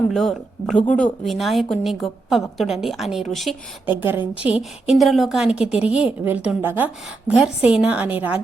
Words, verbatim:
లో భృగుడు వినాయకుణ్ణి గొప్ప భక్తుడండి అనే ఋషి దగ్గర నుంచి ఇంద్రలోకానికి తిరిగి వెళ్తుండగా ఘర్సేన అనే రాజు